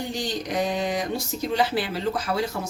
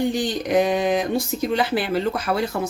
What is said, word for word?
لي نص كيلو لحمه يعمل لكم حوالي خمستاشر